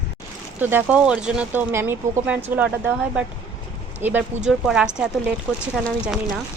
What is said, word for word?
তো দেখো ওর জন্য তো ম্যামি পোকো প্যান্টসগুলো অর্ডার দেওয়া হয়, বাট এবার পুজোর পর আসতে এত লেট করছে কেন আমি জানি না।